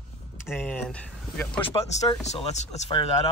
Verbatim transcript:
And we got push button start, so let's let's fire that up.